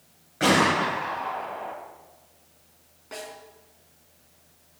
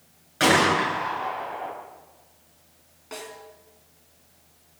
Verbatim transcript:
(no speech)